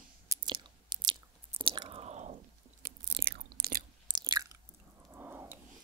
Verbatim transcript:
(no speech)